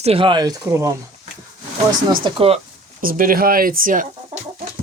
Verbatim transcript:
Встигають кругом. Ось у нас тако зберігається